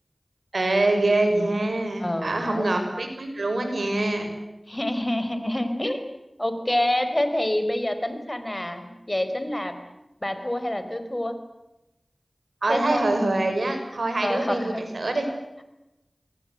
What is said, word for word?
Ê, ghê nha. À, Ừ không ngờ đấy. biết mấy này luôn á nha. Ok, thế thì bây giờ tính sao nè? Vậy tính là bà thua hay là tôi thua? Ờ, Thế thấy thôi. hời hời á. Thôi hai Ờ, đứa đi mua trà sữa đi.